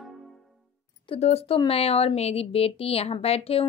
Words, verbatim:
तो दोस्तों मैं और मेरी बेटी यहाँ बैठे हुए